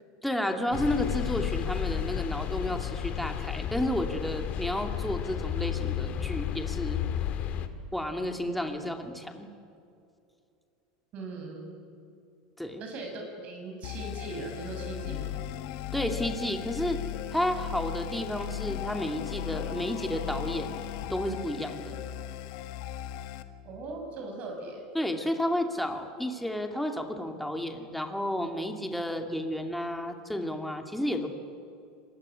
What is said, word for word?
对啊，主要是那个制作群他们的那个脑洞要持续大开，但是我觉得你要做这种类型的剧也是，哇，那个心脏也是要很强。嗯，对，而且都已经七季了，听说七季了。对，七季，可是它好的地方是它每一季的每一集的导演都会是不一样的。对，所以他会找一些，他会找不同的导演，然后每一集的演员啊、阵容啊，其实也都